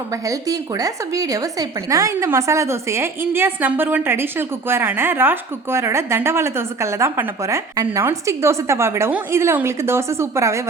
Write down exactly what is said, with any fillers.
ரொம்ப ஹெல்த்தியும் கூட. ஸோ வீடியோவை சேவ் பண்ணி நான் இந்த மசாலா தோசையை India's number one traditional குக்வேரான Rash குக்வேரோட தண்டவாள தோசைக்கல்ல தான் பண்ண போறேன். அண்ட் நான்ஸ்டிக் தோசை தவா விடவும் இதுல உங்களுக்கு தோசை சூப்பராகவே